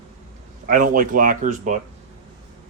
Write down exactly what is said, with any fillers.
I don't like lockers, but